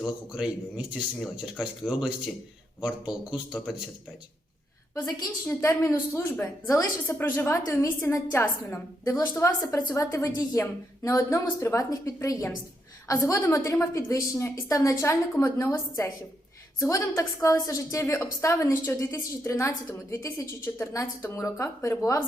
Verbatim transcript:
силах України у місті Сміла Черкаської області в артполку сто п'ятдесят п'ять. По закінченню терміну служби залишився проживати у місті над Тясмином, де влаштувався працювати водієм на одному з приватних підприємств, а згодом отримав підвищення і став начальником одного з цехів. Згодом так склалися життєві обставини, що у дві тисячі тринадцятому - дві тисячі чотирнадцятому роках перебував